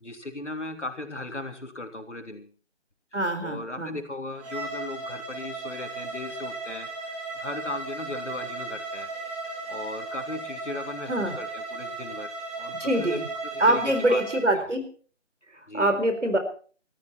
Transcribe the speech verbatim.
जिससे कि ना मैं काफ़ी ज़्यादा हल्का महसूस करता हूँ पूरे दिन। हाँ, और हाँ, आपने हाँ। देखा होगा जो मतलब लोग घर पर ही सोए रहते हैं, देर से उठते हैं, हर काम जो है ना जल्दबाज़ी में करते हैं और काफ़ी चिड़चिड़ापन महसूस हाँ। करते हैं पूरे दिन भर और जी, दूसरे जी। दिन पूरे आपने एक तरीके से तरीके से तरीके से बड़ी बात अच्छी करते बात हैं। की। जी। आपने अपनी बा